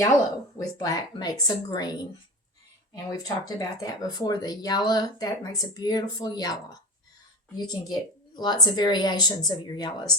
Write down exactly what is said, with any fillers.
Yellow with black makes a green. And we've talked about that before. The yellow, that makes a beautiful yellow. You can get lots of variations of your yellows.